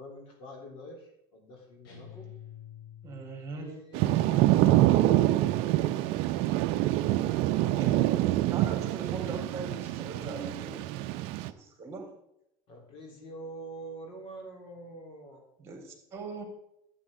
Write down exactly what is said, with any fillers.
Provavelmente vale dois, pode definir Monaco. Uhum. Secondo? La presione numero...